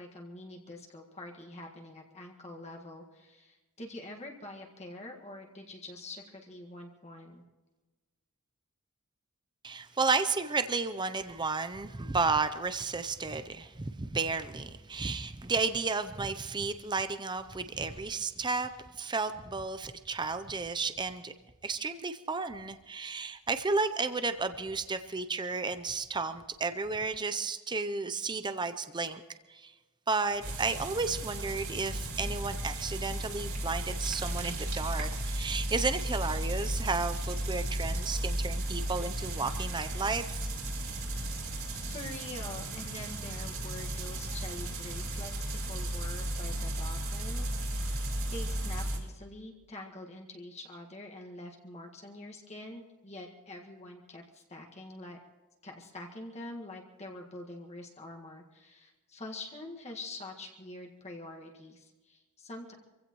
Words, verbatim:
like a mini disco party happening at ankle level. Did you ever buy a pair or did you just secretly want one? Well, I secretly wanted one, but resisted barely. The idea of my feet lighting up with every step felt both childish and extremely fun. I feel like I would have abused the feature and stomped everywhere just to see the lights blink. But I always wondered if anyone accidentally blinded someone in the dark. Isn't it hilarious how footwear trends can turn people into walking nightlights? For real. And then there were those jelly bracelets people wore by the dolphins. They snap easily, tangled into each other, and left marks on your skin. Yet everyone kept stacking like kept stacking them like they were building wrist armor. Fashion has such weird priorities. Sometimes